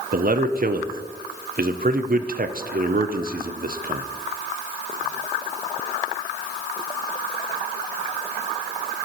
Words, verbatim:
The Letter Killer is a pretty good text in emergencies of this kind.